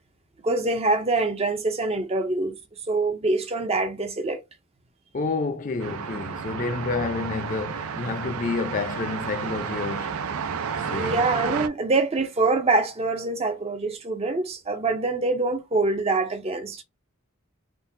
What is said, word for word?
because they have the entrances and interviews. So based on that, they select. Oh, okay, okay. So they don't have it like a, you have to be a bachelor in psychology or say. Yeah, I mean, they prefer bachelors in psychology students, uh, but then they don't hold that against.